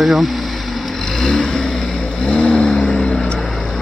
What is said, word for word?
Ja.